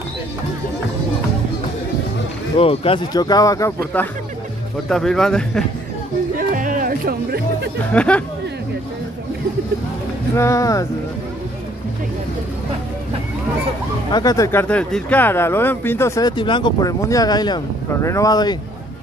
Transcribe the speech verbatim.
Oh, casi chocaba acá por estar, por estar filmando. No, acá está el cartel de Tilcara, lo ven pintado celeste y blanco por el mundial, ahí lo han renovado ahí.